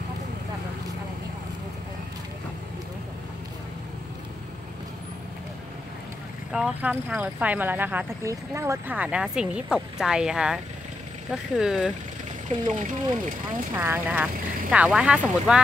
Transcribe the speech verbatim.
ถ้าพรุ่งนี้แบบเราคิดอะไรไม่ออกเราจะไปหาอะไรกันอยู่ตรงสวนผักก็ข้ามทางรถไฟมาแล้วนะคะตะกี้นั่งรถผ่านนะคะสิ่งที่ตกใจนะคะก็คือคุณลุงที่ยืนอยู่ข้างช้างนะคะกะว่าถ้าสมมติว่า